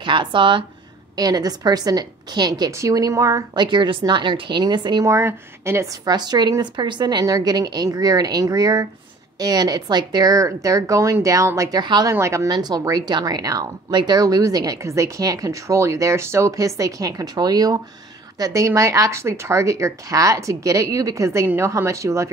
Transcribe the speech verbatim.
cat saw and this person can't get to you anymore. Like, you're just not entertaining this anymore, and it's frustrating this person, and they're getting angrier and angrier, and it's like they're they're going down, like they're having like a mental breakdown right now. Like, they're losing it because they can't control you. They're so pissed they can't control you that they might actually target your cat to get at you because they know how much you love your